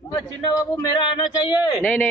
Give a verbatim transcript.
चिन्ना बाबू मेरा आना चाहिए। नहीं नहीं